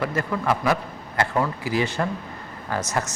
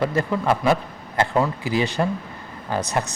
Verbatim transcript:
দেখুন আপনার account creation success